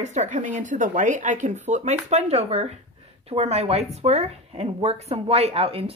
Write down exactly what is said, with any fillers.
I start coming into the white, I can flip my sponge over to where my whites were and work some white out into